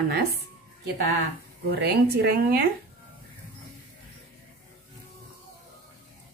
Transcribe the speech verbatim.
panas, kita goreng cirengnya.